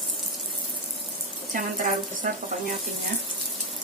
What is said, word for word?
Jangan terlalu besar pokoknya apinya.